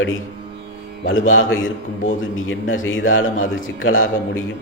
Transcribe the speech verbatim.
படி வலுவாக இருக்கும்போது நீ என்ன செய்தாலும் அது சிக்கலாக முடியும்.